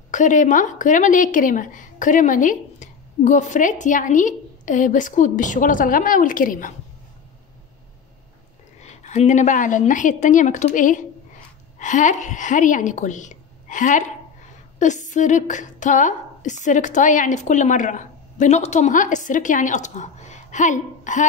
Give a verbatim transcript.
كريمة كريمة اللي هي كريمة كريمة غوفريت يعني بسكوت بالشوكولاتة الغامقة والكريمة. عندنا بقى على الناحية التانية مكتوب ايه؟ هر هر يعني كل. هر السرقتا السرقتا يعني في كل مرة بنقطمها. السرق يعني قطمها. هل هل